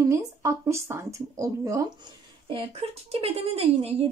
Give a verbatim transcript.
altmış santim oluyor. kırk iki bedeni de yine yedi